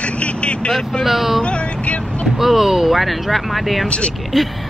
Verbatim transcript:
Buffalo. Whoa, I done dropped my damn ticket.